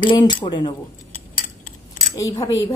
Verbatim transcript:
blend করে নেব এইভাবে এইভাবে